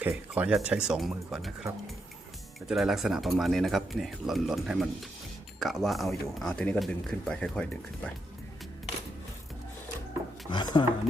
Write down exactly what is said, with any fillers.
เคขออนุญาตใช้สองมือก่อนนะครับก็จะได้ลักษณะประมาณนี้นะครับนี่หล่นๆให้มันกะว่าเอาอยู่เอาทีนี้ก็ดึงขึ้นไปค่อยๆดึงขึ้นไป